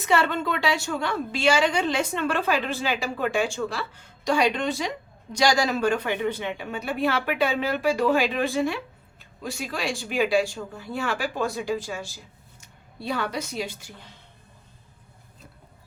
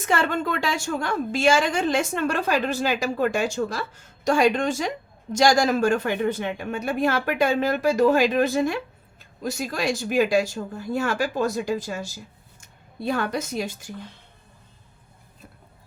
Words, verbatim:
Carbon को attach होगा, B are अगर less number of hydrogen atom को अटैच होगा तो हाइड्रोजन ज़्यादा नंबर ऑफ हाइड्रोजन एटम, मतलब यहाँ पे टर्मिनल पे दो हाइड्रोजन है उसी को एच बी अटैच होगा, यहाँ पे पॉजिटिव चार्ज है, यहाँ पे सी एच थ्री है।